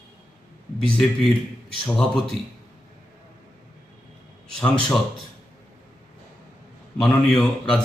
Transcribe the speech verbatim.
বিজেপির সভাপতি সাংসদ মাননীয়